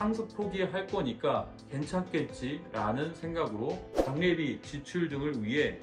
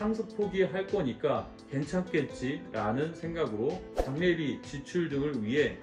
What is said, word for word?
상습 포기할 거니까 괜찮겠지 라는 생각으로 장례비 지출 등을 위해